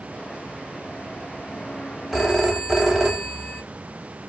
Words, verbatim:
(no speech)